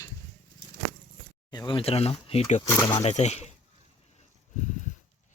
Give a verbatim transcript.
हे बघा मित्रांनो, ही टोपली मांडायचं आहे.